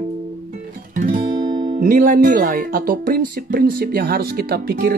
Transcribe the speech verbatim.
nilai-nilai atau prinsip-prinsip yang harus kita pikirkan